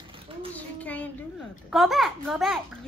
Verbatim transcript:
She can't do nothing. Go back. Go back.